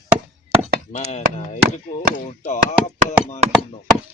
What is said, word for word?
Man, nah, itu ko, oh, tak apa lah mana.